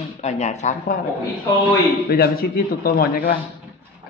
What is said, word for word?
Ở nhà chán quá. Ôi thôi. Bây giờ mình xin tiếp tục tô một nha các bạn.